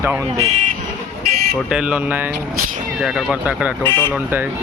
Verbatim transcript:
బాగుంది. హోటళ్ళు ఉన్నాయి, అక్కడ పడితే అక్కడ టోటోలు ఉంటాయి.